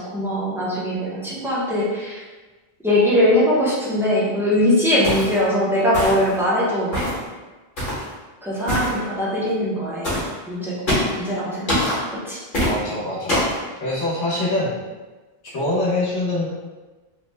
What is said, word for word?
뭐 나중에 내가 친구한테 얘기를 해보고 싶은데 이거 의지의 문제여서 내가 뭘 말해도 그 사람이 받아들이는 거에 문제고 문제라고 생각해. 그렇지? 맞아 맞아. 그래서 사실은 조언을 해주는